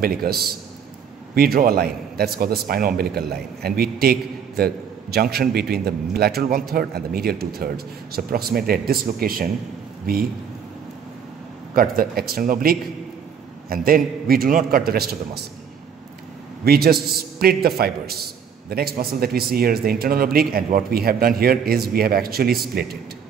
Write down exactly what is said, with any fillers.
umbilicus, we draw a line that's called the spino-umbilical line, and we take the junction between the lateral one-third and the medial two-thirds. So approximately at this location, we cut the external oblique, and then we do not cut the rest of the muscle. We just split the fibers. The next muscle that we see here is the internal oblique, and what we have done here is we have actually split it.